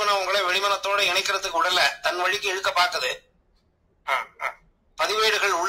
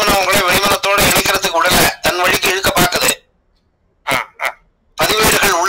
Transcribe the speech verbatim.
உங்களை வெளிமனத்தோட இணைக்கிறதுக்கு விடல, தன் வழிக்கு இழுக்க பாக்குது. பதிவேடுகள்